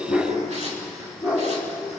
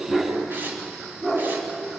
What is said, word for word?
(no speech)